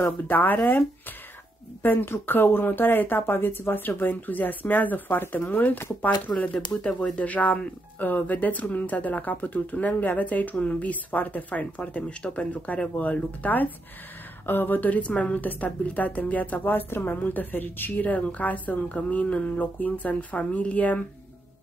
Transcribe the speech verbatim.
răbdare, pentru că următoarea etapă a vieții voastre vă entuziasmează foarte mult. Cu patrule de bâte voi deja uh, vedeți luminița de la capătul tunelului, aveți aici un vis foarte fain, foarte mișto pentru care vă luptați. Uh, vă doriți mai multă stabilitate în viața voastră, mai multă fericire în casă, în cămin, în locuință, în familie.